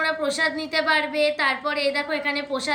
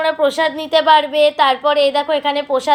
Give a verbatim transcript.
তোমরা প্রসাদ নিতে পারবে। তারপরে এই দেখো এখানে প্রসাদ